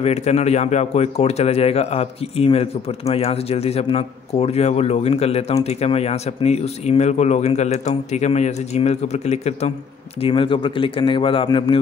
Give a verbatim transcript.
Wait करना और यहाँ पे आपको एक कोड चला जाएगा आपकी ईमेल के ऊपर। तो मैं यहाँ से जल्दी से अपना कोड जो है वो लॉगिन कर लेता हूँ, ठीक है। मैं यहाँ से अपनी उस ईमेल को लॉगिन कर लेता हूँ, ठीक है। मैं जैसे जीमेल के ऊपर क्लिक करता हूँ, जीमेल के ऊपर क्लिक करने के बाद आपने अपनी